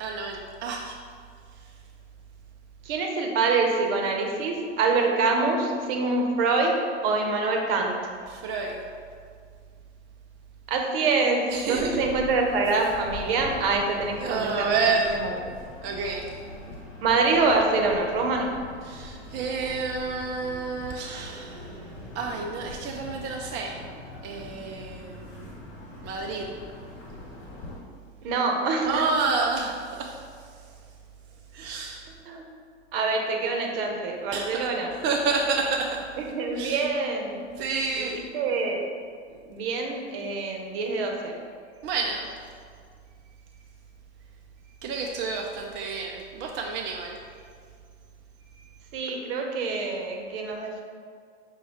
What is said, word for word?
Ah, no. Ah. ¿Quién es el padre del psicoanálisis? ¿Albert Camus, Sigmund Freud o Immanuel Kant? Freud. Así es. ¿Dónde se encuentra la Sagrada Familia? Ah, esta tenés que contestar. A ver. Ok. ¿Madrid o Barcelona? ¿Roma? Eh... Ay, no, es que realmente no sé. Eh... Madrid. No. Ah. A ver, te queda una chance. Barcelona. Bien. Sí. Bien, eh, diez de doce. Bueno. Creo que estuve bastante bien. Vos también igual. Sí, creo que, que nos